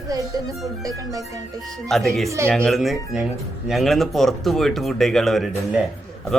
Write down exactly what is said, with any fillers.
അതെ ഗൈസ്, ഞങ്ങളിന്ന് ഞങ്ങളിന്ന് പുറത്ത് പോയിട്ട് ഫുഡ് കഴിക്കാനുള്ള പരിപാടി അല്ലേ. അപ്പൊ